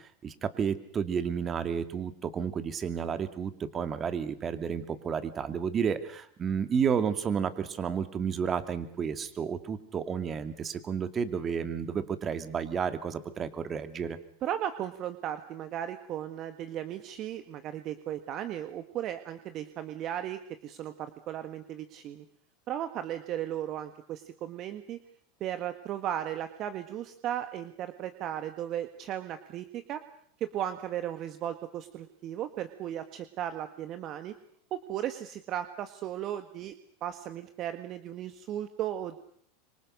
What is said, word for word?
il capetto, di eliminare tutto, comunque di segnalare tutto e poi magari perdere in popolarità. Devo dire, mhmm, io non sono una persona molto misurata in questo, o tutto o niente. Secondo te dove mhmm, dove potrei sbagliare, cosa potrei correggere? Prova a confrontarti magari con degli amici, magari dei coetanei, oppure anche dei familiari che ti sono particolarmente vicini. Prova a far leggere loro anche questi commenti per trovare la chiave giusta e interpretare dove c'è una critica che può anche avere un risvolto costruttivo, per cui accettarla a piene mani, oppure se si tratta solo di, passami il termine, di un insulto o